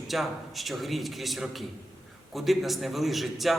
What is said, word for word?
що гріють крізь роки. Куди б нас не вели життя,